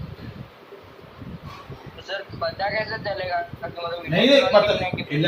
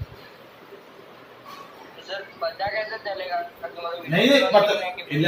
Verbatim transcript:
Sir बता कैसे चलेगा? नहीं नहीं पता